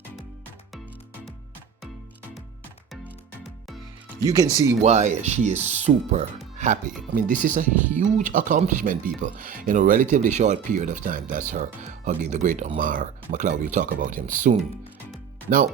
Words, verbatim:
You can see why she is super happy. I mean, this is a huge accomplishment, people, in a relatively short period of time. That's her hugging the great Omar McLeod. We'll talk about him soon. Now,